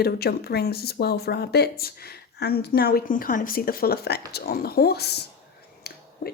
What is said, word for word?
little jump rings as well for our bits, and now we can kind of see the full effect on the horse.